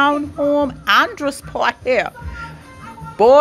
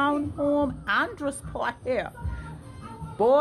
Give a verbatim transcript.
townhome Andros Park here. Boy,